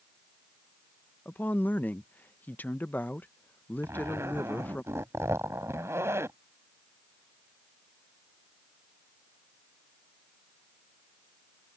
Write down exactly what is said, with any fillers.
Upon learning, he turned about, lifted a liver from